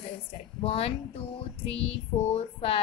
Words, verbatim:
One, two, three, four, five.